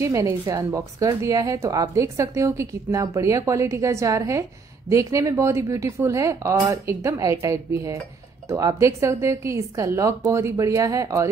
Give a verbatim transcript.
मैंने इसे अनबॉक्स कर दिया है तो आप देख सकते हो कि कितना बढ़िया क्वालिटी का जार है। देखने में बहुत ही ब्यूटीफुल है और एकदम एयर टाइट भी है। तो आप देख सकते हो कि इसका लॉक बहुत ही बढ़िया है और